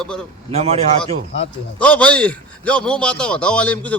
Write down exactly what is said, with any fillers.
ના મારી સાચું તો ભાઈ જો હું માતા વધાવવા એમ કીધું